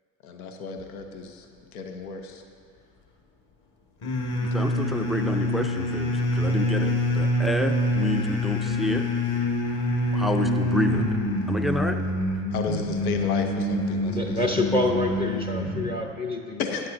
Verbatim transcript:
And that's why the earth is getting worse. Mm. So I'm still trying to break down your question, because I didn't get it. The air means we don't see it. How are we still breathing it? Am I getting all right? How does it sustain life or something? That, that's your problem right there. You're trying to figure out anything.